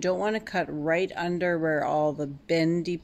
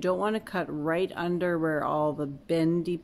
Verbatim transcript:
Don't want to cut right under where all the bendy